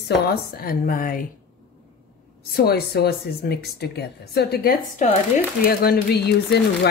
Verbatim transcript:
sauce and my soy sauce is mixed together. So to get started, we are going to be using